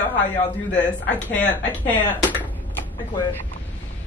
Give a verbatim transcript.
How y'all do this? I can't. I can't. I quit.